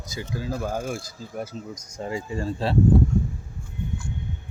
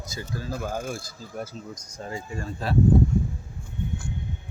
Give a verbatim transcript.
చెట్టు నిండా బాగా వచ్చినాయి ప్యాషన్ ఫ్రూట్స్ సార్ అయితే కనుక